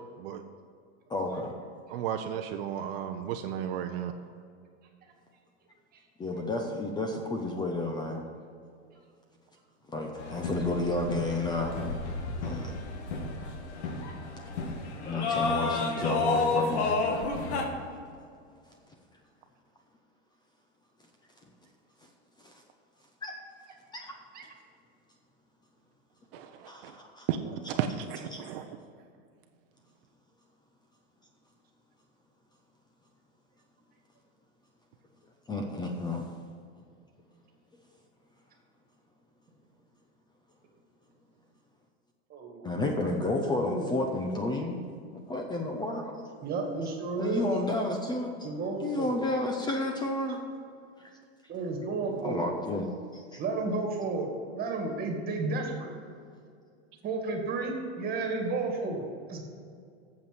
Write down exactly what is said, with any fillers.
But oh, okay. I'm watching that shit on um, what's the name right now? Yeah, but that's that's the quickest way though, man. Like, I'm finna go to y'all game now. I'm trying to watch some y'all. Mm-mm-mm. Man, they gonna go for it on fourth and three. What in the world? Yup, you sure is. You on Dallas too? You on Dallas territory? Things going Oh my for goodness. it. Let them go for it. Let them. They they desperate. Fourth and three. Yeah, they going for it. Let's